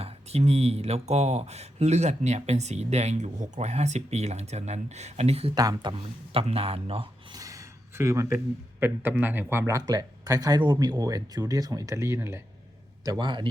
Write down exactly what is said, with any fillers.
ที่นี่แล้วก็เลือดเนี่ยเป็นสีแดงอยู่หกร้อยห้าสิบปีหลังจากนั้นอันนี้คือตามตำตำนานเนาะคือมันเป็นเป็นตำนานแห่งความรักแหละคล้ายๆโรมิโอแอนด์จูเลียตของอิตาลีนั่นแหละแต่ว่าอันนี้